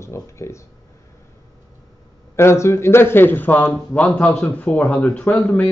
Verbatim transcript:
not the case. And so in that case we found one thousand four hundred twelve domains